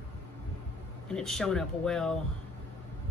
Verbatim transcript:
and it's showing up well.